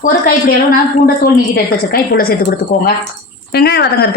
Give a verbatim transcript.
ஒரு கைப்பிடி அளவு நான் பூண்டை தோல் நீக்கிட்டு எடுத்து வச்சிருக்கேன். இப்போ உள்ள சேர்த்து கொடுத்துக்கோங்க. வெங்காயம் வதங்கிறது